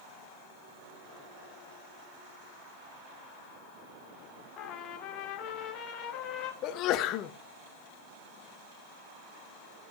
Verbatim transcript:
(no speech)